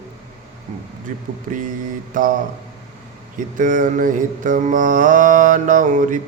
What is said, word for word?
रिपु प्रीता हित न हित मानव रिपु